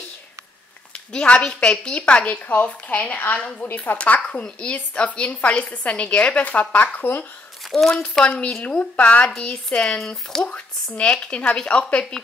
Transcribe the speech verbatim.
Die habe ich bei Biba gekauft. Keine Ahnung, wo die Verpackung ist. Auf jeden Fall ist es eine gelbe Verpackung. Und von Milupa, diesen Fruchtsnack, den habe ich auch bei Biba